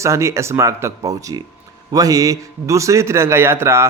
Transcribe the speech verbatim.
सहनी स्मारक तक पहुंची। वहीं दूसरी तिरंगा यात्रा